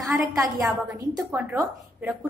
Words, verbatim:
ನಿರ್ಧಾರಕ್ಕಾಗಿ ಯಾವಾಗ ನಿಂತುಕೊಂಡ್ರೋ ಇವರ